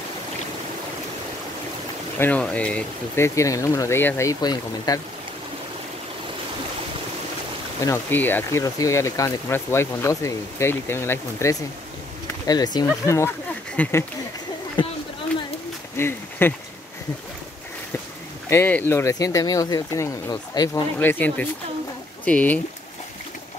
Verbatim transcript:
Bueno, eh, si ustedes tienen el número de ellas ahí, pueden comentar. Bueno, aquí, aquí Rocío ya le acaban de comprar su iPhone doce y Kaylee también el iPhone trece. Él recién mamó. eh, los recientes, amigos, ellos tienen los iPhone recientes. Sí.